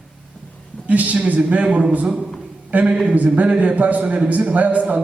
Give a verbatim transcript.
işçimizin, memurumuzun, emeklimizin, belediye personelimizin hayat standartı